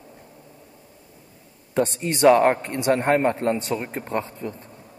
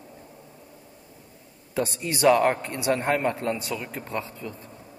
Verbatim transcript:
dass Isaak in sein Heimatland zurückgebracht wird.